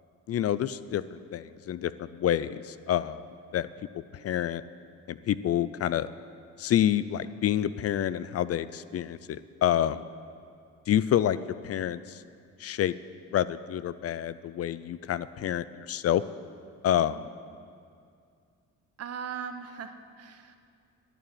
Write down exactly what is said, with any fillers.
You know, there's different things and different ways uh, that people parent and people kind of see like being a parent and how they experience it. Um, do you feel like your parents shape, whether good or bad, the way you kind of parent yourself? Um, Um,